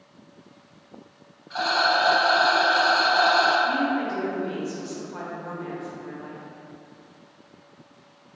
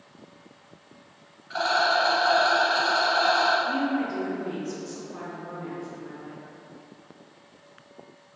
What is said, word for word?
Eating my dinner with mates was a part of romance in my life.